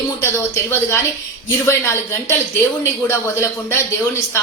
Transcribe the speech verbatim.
ఏముంటదో తెలియదు, కానీ ఇరవై నాలుగు గంటలు దేవుణ్ణి కూడా వదలకుండా దేవుని